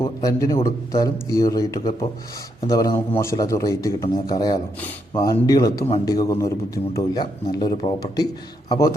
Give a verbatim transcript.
റെൻറ്റിന് കൊടുത്താലും ഈ ഒരു റേറ്റൊക്കെ ഇപ്പോൾ എന്താ പറയുക നമുക്ക് മോശമില്ലാത്ത റേറ്റ് കിട്ടും. നിങ്ങൾക്ക് അറിയാമല്ലോ, വണ്ടികളെത്തും, വണ്ടികൾക്കൊന്നും ഒരു ബുദ്ധിമുട്ടും ഇല്ല, നല്ലൊരു പ്രോപ്പർട്ടി. അപ്പോൾ